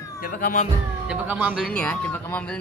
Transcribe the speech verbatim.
Coba kamu ambil, coba kamu ambil ini ya, coba kamu ambil.